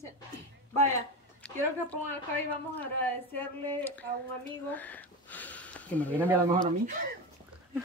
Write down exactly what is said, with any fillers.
Vaya, quiero que pongan acá y vamos a agradecerle a un amigo. ¿Que me lo viene a enviar a lo mejor a mí?